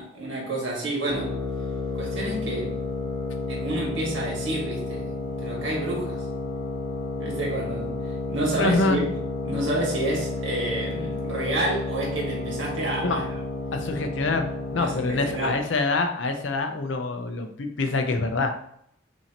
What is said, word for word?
una cosa así, bueno, cuestión es que uno empieza a decir, viste, pero acá hay brujas, viste, cuando no sabes, si, no sabes si es eh, real o es que te empezaste a... No, a sugestionar. No, pero a esa edad, a esa edad uno lo piensa que es verdad.